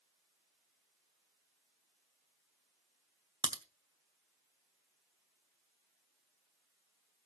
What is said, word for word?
(no speech)